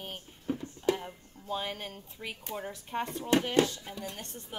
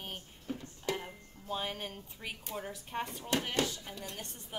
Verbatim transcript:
uh, one and three quarters casserole dish, and then this is the